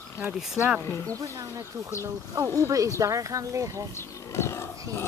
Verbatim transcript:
Nou, die slaapt niet. Waar is Oebe nou naartoe gelopen? Oh, Oebe is daar gaan liggen. Zie je.